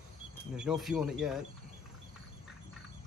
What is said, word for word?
There's no fuel in it yet.